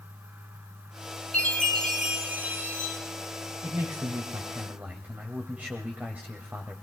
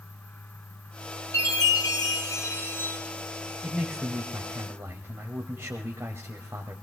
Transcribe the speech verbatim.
It makes the move my friend liked, and I wouldn't show weak eyes to your father